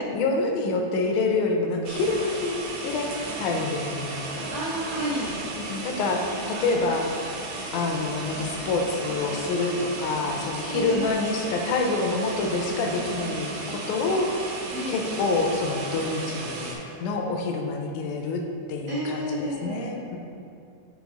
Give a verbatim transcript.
夜に予定入れるよりもなんか昼にリラックスタイムで、なんか例えばあのスポーツをするとか、その昼間にしか太陽の下でしかできないことを結構その土日のお昼間に入れるっていう感じですね。